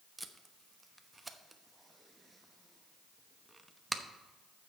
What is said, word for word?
(no speech)